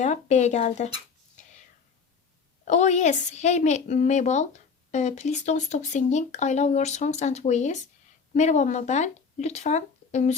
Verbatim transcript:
B geldi. Oh yes. Hey Mabel. Uh, please don't stop singing. I love your songs and voice. Merhaba Mabel. Lütfen müzik